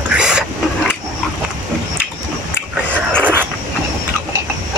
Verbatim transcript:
(no speech)